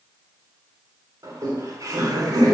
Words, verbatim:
(no speech)